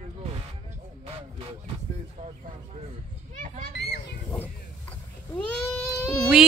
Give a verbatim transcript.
We